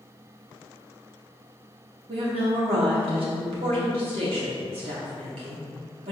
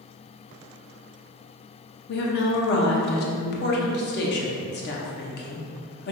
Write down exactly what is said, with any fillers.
We have now arrived at an important station in staff making,